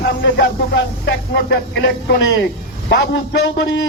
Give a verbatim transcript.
সামনে যার দোকান টেকনোটেক ইলেকট্রনিক, বাবু চৌধুরী